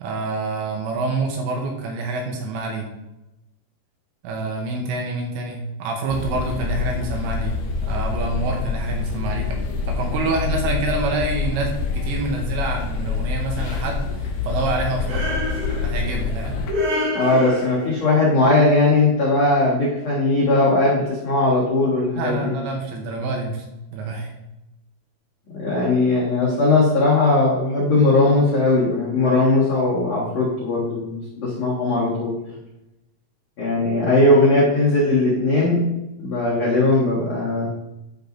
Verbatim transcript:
آه مروان موسى برضو كان ليه حاجات مسمعة ليه. آه مين تاني مين تاني عفروتو برضو كان ليه حاجات مسمعة ليه. آه ابو الانوار كان ليه حاجات مسمعة ليه كمان. فكان كل واحد مثلا كده لما الاقي ناس كتير منزلة عن اغنية مثلا لحد فادور عليها واسمعها هتعجبني يعني. اه بس مفيش واحد معين يعني انت بقى بيك فان ليه بقى وقاعد بتسمعه على طول لا والحاجات لا لا دي؟ لا مش الدرجة دي مش الدرجة دي. يعني يعني اصل انا الصراحة بحب مروان موسى اوي، بحب مروان موسى وعفروتو برضه، بس بسمعهم على طول. يعني اي اغنية بتنزل للاتنين ب- غالبا ببقى